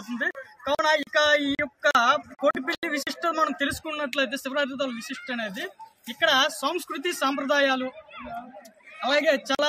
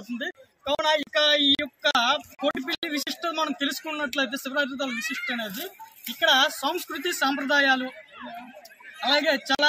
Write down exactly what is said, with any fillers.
కావున ఇక ఈ యొక్క కోటిపల్లి విశిష్టత మనం తెలుసుకున్నట్లయితే శివరాత్రి విశిష్టత అనేది ఇక్కడ సంస్కృతి సాంప్రదాయాలు అలాగే చాలా